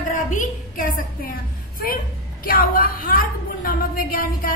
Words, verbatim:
ग्रह भी कह सकते हैं। फिर क्या हुआ, हार्कबून नामक वैज्ञानिक